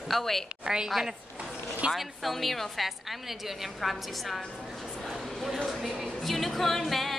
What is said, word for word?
Oh wait, all right, you're gonna. He's I'm gonna film filming. me real fast. I'm gonna do an impromptu song. Unicorn Man.